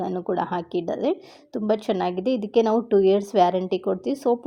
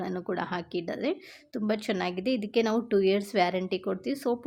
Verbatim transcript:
ನಾನು ಕೂಡ ಹಾಕಿದ್ದಾರೆ ತುಂಬ ಚೆನ್ನಾಗಿದೆ. ಇದಕ್ಕೆ ನಾವು ಟೂ ಇಯರ್ಸ್ ವ್ಯಾರಂಟಿ ಕೊಡ್ತೀವಿ. ಸೋಪ್